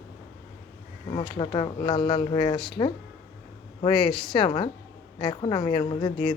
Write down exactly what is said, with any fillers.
মশলাটা লাল লাল হয়ে আসলে হয়ে এসছে আমার। এখন আমি এর মধ্যে দিয়ে